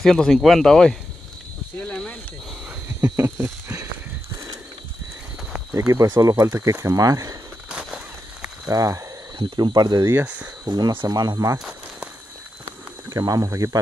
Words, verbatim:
ciento cincuenta hoy. Posiblemente. Y aquí pues solo falta que quemar. Ya entre un par de días o unas semanas más quemamos aquí para